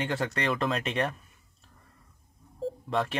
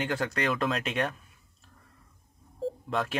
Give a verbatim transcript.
नहीं कर सकते, ऑटोमेटिक है। बाकी